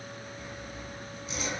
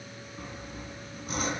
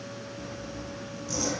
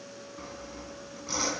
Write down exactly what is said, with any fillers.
(no speech)